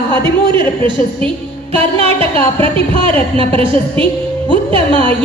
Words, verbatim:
ಹದಿಮೂರರ ಪ್ರಶಸ್ತಿ, ಕರ್ನಾಟಕ ಪ್ರತಿಭಾ ರತ್ನ ಪ್ರಶಸ್ತಿ, ಉತ್ತಮ